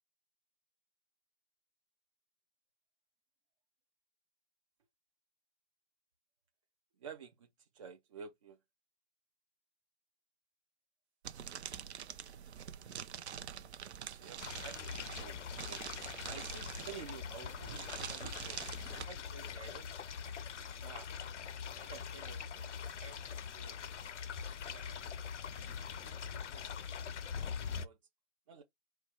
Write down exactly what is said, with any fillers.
If you have a good teacher, it will help you. Yeah, I think I think when you know how to do it, but not like